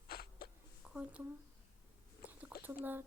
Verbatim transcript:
koydum. Hadi kutular